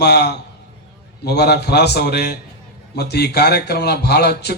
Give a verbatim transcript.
ಮುಬಾರಕ್ ಫರಾಸ್ ಅವರೇ ಮತ್ತು ಈ ಕಾರ್ಯಕ್ರಮನ ಬಹಳ ಅಚ್ಚು